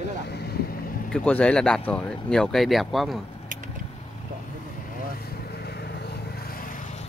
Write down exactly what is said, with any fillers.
Cái cua giấy là đạt rồi đấy. Nhiều cây đẹp quá mà.